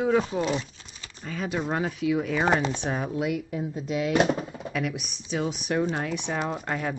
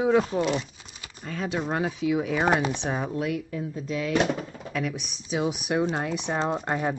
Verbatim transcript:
Beautiful. I had to run a few errands uh, late in the day, and it was still so nice out. I had